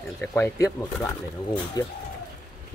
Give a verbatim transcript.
Em sẽ quay tiếp một cái đoạn để nó gù tiếp.